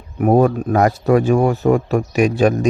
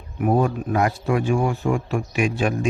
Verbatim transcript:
મોર નાચતો જુઓ છો તો તે જલ્દી